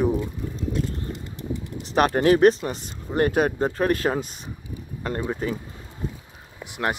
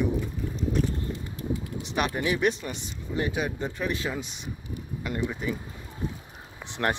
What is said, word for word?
to start a new business related to the traditions and everything. It's nice.